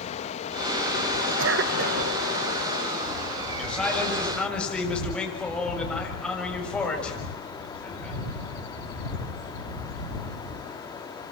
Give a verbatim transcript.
Your silence is honesty, Mister Wingfold, and I honor you for it.